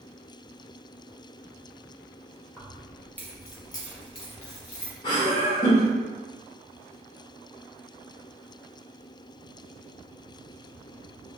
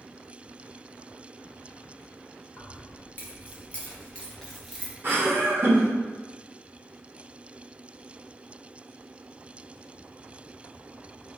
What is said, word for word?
(no speech)